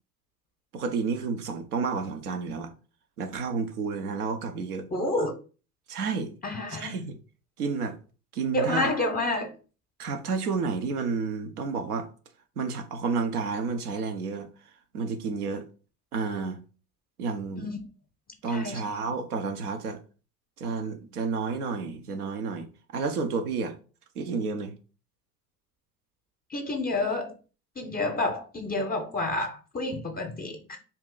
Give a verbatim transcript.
ปกตินี่คือสองต้องมากกว่าสองจานอยู่แล้วอะแบบข้าวบนพูเลยนะแล้วก็กลับเยอะโอ้ๆใช่อาหารใช่กินแบบกินถ้าเยอะมากเยอะมากครับถ้าช่วงไหนที่มันต้องบอกว่ามันฉะออกกำลังกายแล้วมันใช้แรงเยอะมันจะกินเยอะอ่าอย่างอืมตอนเช้าใช่ๆตอนตอนเช้าจะจะจะน้อยหน่อยจะน้อยหน่อยอ่ะแล้วส่วนตัวพี่อ่ะพี่กินเยอะไหมพี่กินเยอะกินเยอะแบบกินเยอะแบบกว่าผู้หญิงปกติ